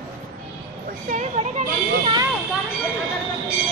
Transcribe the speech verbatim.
उससे भी बड़े गाने